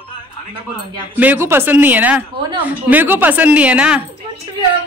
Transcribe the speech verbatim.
मेरे को पसंद नहीं है ना, मेरे को पसंद नहीं है ना।